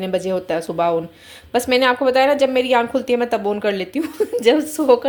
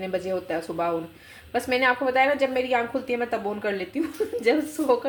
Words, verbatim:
बजे होता है सुबह ऑन। बस मैंने आपको बताया ना, जब मेरी आँख खुलती है मैं तब ऑन कर लेती हूँ, जब सो कर